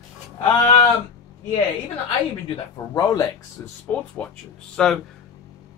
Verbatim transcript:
Um, yeah, even I even do that for Rolex, sports watches. So